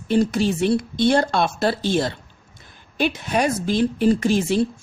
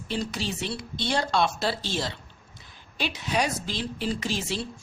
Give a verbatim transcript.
increasing year after year. It has been increasing